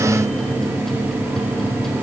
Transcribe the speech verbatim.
(no speech)